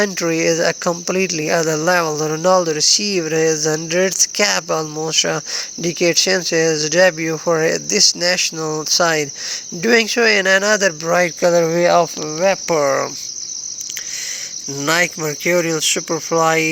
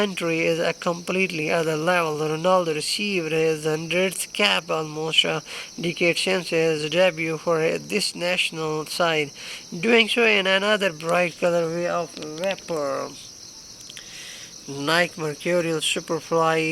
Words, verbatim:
Entry is uh, completely at the level. Ronaldo received his hundredth cap almost a decade since his debut for this national side, doing so in another bright colorway of vapor. Nike Mercurial Superfly